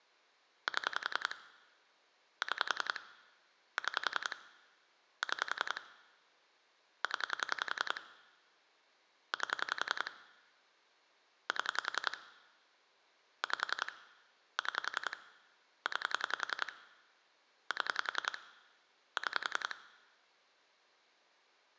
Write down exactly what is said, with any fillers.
(no speech)